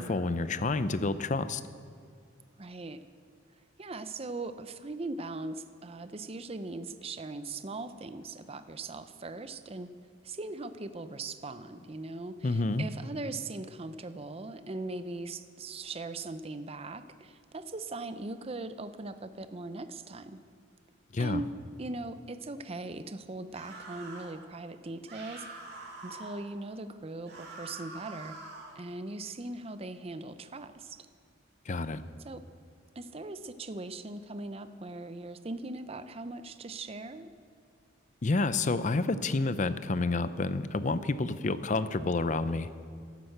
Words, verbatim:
when you're trying to build trust. Right. Yeah, so finding balance, uh, this usually means sharing small things about yourself first and seeing how people respond, you know? Hmm. If others seem comfortable and maybe s- share something back, that's a sign you could open up a bit more next time. Yeah. And, you know, it's okay to hold back on really private details until you know the group or person better and you've seen how they handle trust. Got it. So, is there a situation coming up where you're thinking about how much to share? Yeah, so I have a team event coming up and I want people to feel comfortable around me.